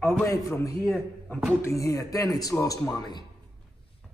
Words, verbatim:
away from here and putting here, then it's lost money.